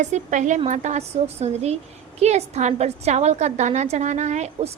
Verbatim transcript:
से पहले माता अशोक सुंदरी के स्थान पर चावल का दाना चढ़ाना है। उस